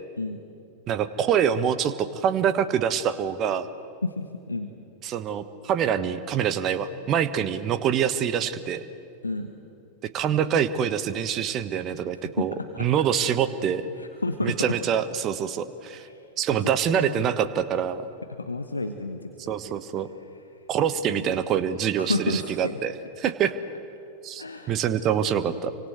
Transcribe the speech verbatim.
うん。なんか声をもうちょっと甲高く出した方が、うん。そのカメラに、カメラじゃないわ、マイクに残りやすいらしくて、うん。で、甲高い声出す練習してんだよねとか言ってこう、喉絞って、めちゃめちゃ、そうそうそう。しかも出し慣れてなかったから、面白いね、めちゃくちゃ。そうそうそう。コロスケみたいな声で授業してる時期があって、めちゃめちゃ面白かった。